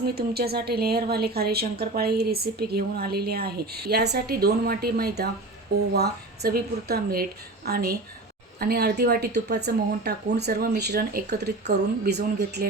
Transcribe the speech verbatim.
मी तुमच्यासाठी लेअरवाले खाली शंकरपाळी ही रेसिपी घेऊन आलेली आहे। यासाठी दोन वाटी मैदा, ओवा, चवीपुरता मीठ आणि आणि अर्धी वाटी तुपाचं मोहन टाकून सर्व मिश्रण एकत्रित करून भिजवून घेतले।